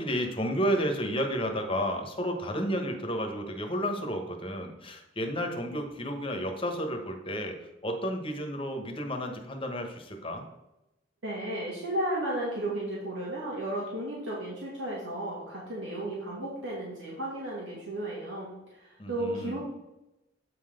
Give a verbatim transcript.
이 종교에 대해서 이야기를 하다가 서로 다른 이야기를 들어 가지고 되게 혼란스러웠거든. 옛날 종교 기록이나 역사서를 볼 때 어떤 기준으로 믿을 만한지 판단을 할 수 있을까? 음흠.